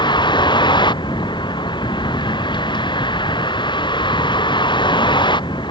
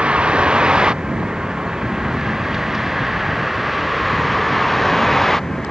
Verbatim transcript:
(no speech)